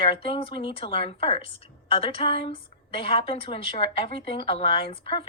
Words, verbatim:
There are things we need to learn first. Other times, they happen to ensure everything aligns perfectly.